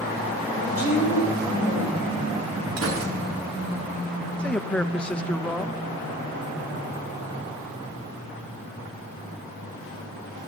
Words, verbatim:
Say a prayer for Sister Rob.